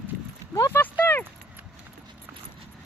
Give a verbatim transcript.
Go faster!